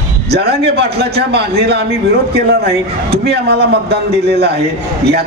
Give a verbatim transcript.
जरांगे पाटलाच्या मागणीला आम्ही विरोध केला नाही, तुम्ही आम्हाला मतदान दिलेलं आहे.